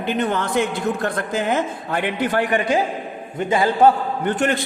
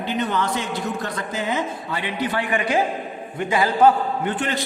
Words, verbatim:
continue वहां से execute कर सकते हैं आइडेंटिफाई करके with the help of mutual